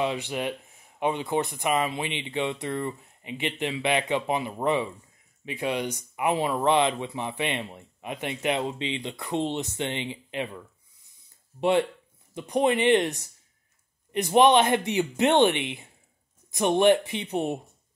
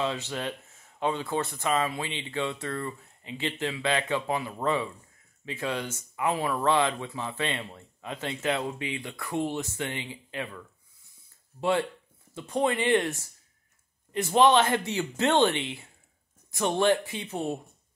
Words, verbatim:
that over the course of time we need to go through and get them back up on the road, because I want to ride with my family. I think that would be the coolest thing ever. But the point is, is while I have the ability to let people